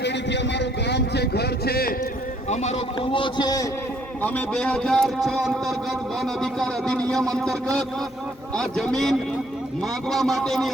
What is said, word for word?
અમારું ગામ છે, ઘર છે, અમારો કૂવો છે. અમે બે હજાર છ અંતર્ગત વન અધિકાર અધિનિયમ અંતર્ગત આ જમીન માંગવા માટેની